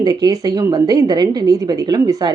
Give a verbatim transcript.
இந்த கேஸையும் வந்து இந்த ரெண்டு நீதிபதிகளும் விசாரி